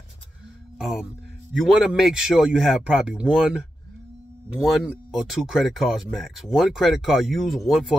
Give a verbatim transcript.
Um, you want to make sure you have probably one, one or two credit cards max. One credit card, use one for